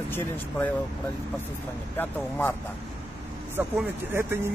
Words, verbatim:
Челлендж пройдет в стране пятого марта. Запомните, это не